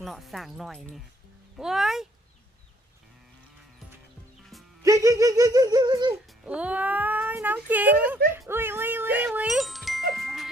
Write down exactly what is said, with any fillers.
เนาะสั่งหน่อยนี่โว้ยโอ้ยน้ำจริงอุ้ยอุ้ยอุ้ยอุ้ย